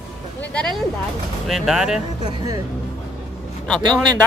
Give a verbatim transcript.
Lendário é lendário. Lendário é? Não, tem uns lendários.